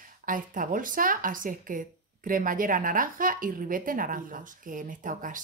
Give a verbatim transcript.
a esta bolsa, así es que cremallera naranja y ribete naranja, que en esta ocasión